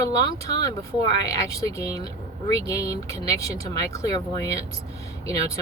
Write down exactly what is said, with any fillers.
For a long time before I actually gained regained connection to my clairvoyance, you know, to